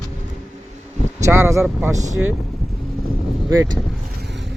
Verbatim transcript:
चार हजार पाचशे वेट.